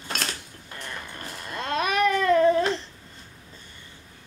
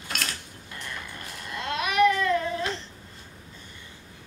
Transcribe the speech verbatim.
(no speech)